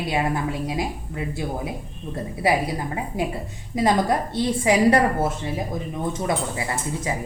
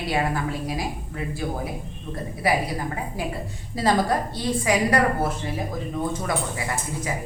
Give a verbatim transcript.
വേണ്ടിയാണ് നമ്മളിങ്ങനെ ബ്രിഡ്ജ് പോലെ വെക്കുന്നത്. ഇതായിരിക്കും നമ്മുടെ നെക്ക്. ഇനി നമുക്ക് ഈ സെൻറ്റർ പോർഷനിൽ ഒരു നോച്ച് കൂടെ കൊടുത്തേക്കാം, തിരിച്ചറിയാം.